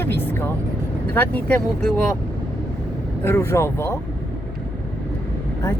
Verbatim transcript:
Wisko. Dwa dni temu było różowo, a